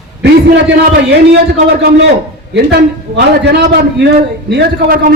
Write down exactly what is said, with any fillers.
బీసీల జనాభా ఏ నియోజకవర్గంలో ఎంత, వాళ్ళ జనాభా నియోజకవర్గంలో